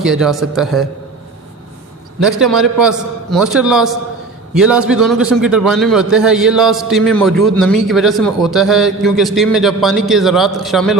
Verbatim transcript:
किया जा सकता है। नेक्स्ट है हमारे पास मॉइस्चर लॉस। ये लॉस भी दोनों किस्म की टरबाइनों में होते हैं। ये लॉस स्टीम में मौजूद नमी की वजह से होता है, क्योंकि स्टीम में जब पानी के ज़रात शामिल